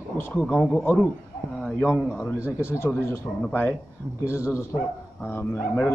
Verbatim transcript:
उसको गाउँको अरू यङहरूले चाहिँ केशरी चौधरी जस्तो हुन पाए, केशरी जस्तो मेडल